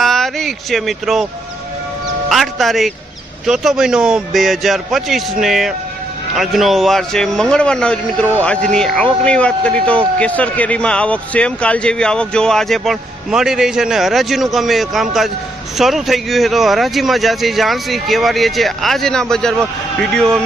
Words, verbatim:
તારીખ છે મિત્રો આઠ તારીખ ચોથો મહિનો બે હજાર પચીસ ને આજનો વાર છે મંગળવારના રોજ મિત્રો આજની આવકની વાત કરીએ તો કેસર કેરીમાં આવક સેમ કાલ જેવી આવક જોવા આજે પણ મળી રહી છે અને હરાજીનું કામે કામકાજ શરૂ થઈ ગયું છે તો હરાજીમાં જ્યાંથી જાણસી કેવા રહી છે આજના બજારમાં વિડીયો